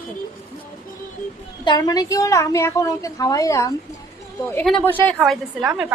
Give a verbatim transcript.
তার মানে কি হলো, আমি এখন ওকে খাওয়াইলাম, তো এখানে বসে খাওয়াইতেছিলাম।